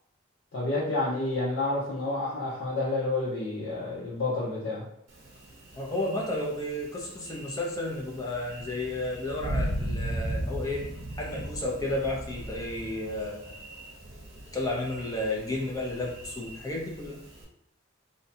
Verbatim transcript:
طب يحكي عن ايه؟ يعني اللي اعرف ان هو أح- احمد هلال هو اللي بي... البطل بتاعه. هو بطل، هو بقصة قصة المسلسل إنه بيبقى يعني زي بيدور على ال- إن هو إيه، حد منحوس أو كده، بيعرف يط- ي- يطلع منه ال- الجن بقى اللي لابسه والحاجات دي كلها.